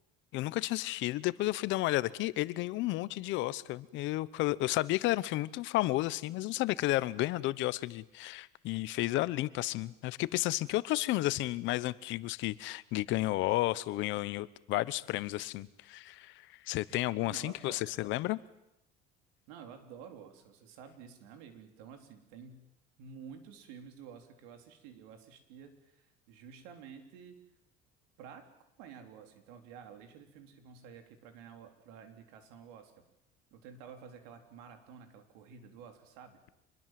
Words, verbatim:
Eu nunca tinha assistido, depois eu fui dar uma olhada aqui, ele ganhou um monte de Oscar. Eu, eu sabia que ele era um filme muito famoso, assim, mas eu não sabia que ele era um ganhador de Oscar de, e fez a limpa, assim. Eu fiquei pensando assim, que outros filmes, assim, mais antigos que, que ganhou Oscar, ou ganhou em outro- vários prêmios, assim. Você tem algum assim que Nossa, você se lembra? não, eu adoro o Oscar, você sabe disso, né, amigo? Então, assim, tem muitos filmes do Oscar que eu assisti. Eu assistia justamente para acompanhar o Oscar. Então, eu via a lista de filmes que vão sair aqui para ganhar para indicação ao Oscar. Eu tentava fazer aquela maratona, aquela corrida do Oscar, sabe?